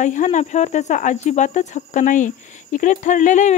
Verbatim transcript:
ह्या नफ्यावर त्याचा अजिबातच हक्क नाही. इकडे ठरलेल्या